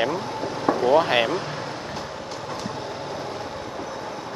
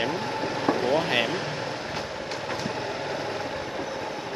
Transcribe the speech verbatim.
hẻm của hẻm